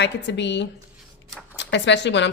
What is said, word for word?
like it to be, especially when I'm